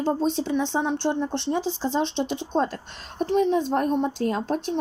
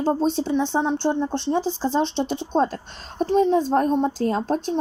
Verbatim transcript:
Бабуся принесла нам чорне кошеня та сказала, що це котик. От ми назвали його Матвій, а потім